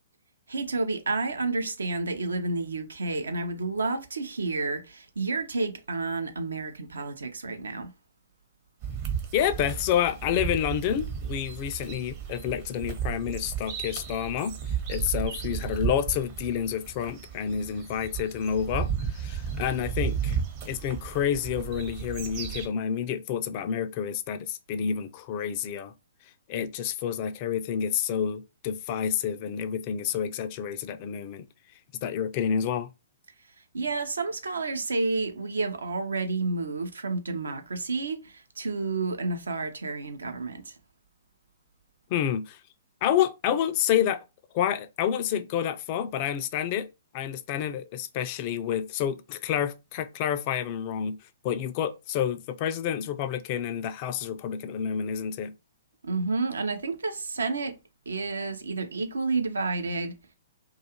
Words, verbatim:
Hey Toby, I understand that you live in the U K, and I would love to hear your take on American politics right now. Yeah, Beth. So I, I live in London. We recently have elected a new Prime Minister, Keir Starmer itself, who's had a lot of dealings with Trump and has invited him over. And I think it's been crazy over in the, here in the U K, but my immediate thoughts about America is that it's been even crazier. It just feels like everything is so divisive and everything is so exaggerated at the moment. Is that your opinion as well? Yeah, some scholars say we have already moved from democracy to an authoritarian government. Hmm. I won't I won't say that quite I won't say go that far, but I understand it. I understand it, especially with so clar clarify if I'm wrong, but you've got so the president's Republican and the House is Republican at the moment, isn't it? Hmm And I think the Senate is either equally divided